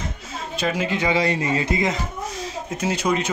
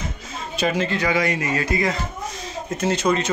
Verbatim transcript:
चढ़ने की जगह ही नहीं है, ठीक है। इतनी छोटी